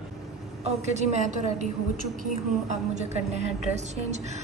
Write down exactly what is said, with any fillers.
Okay जी, मैं तो ready हो चुकी हूँ। अब मुझे करना है ड्रेस चेंज